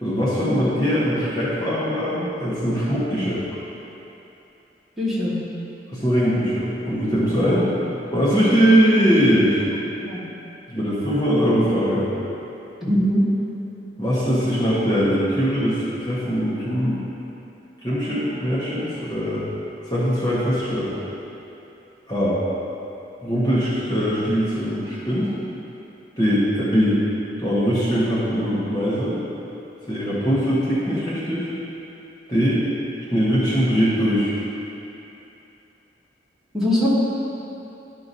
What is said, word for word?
Dus was voor mijn eerder gesprek waren we aan? Het is een boekje. Bücher. Das ist ein Ringbücher. Und mit dem Zeit? War es richtig? Ja. Das wird eine fünfhundert-Euro-Frage. Mhm. Was lässt sich nach der Lektüre des betreffenden Grimm, Grimmschen Märchens oder Sache zwei feststellen? A. Rumpelstilzchen spinnt. D. B. Dornröschen hat und Meise. C. Rapunzel tickt nicht richtig. D. Schneewittchen dreht durch. Was war?